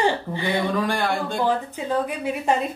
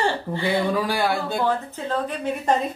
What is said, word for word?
क्योंकि उन्होंने आज तक बहुत अच्छे लोग हैं, मेरी तारीफ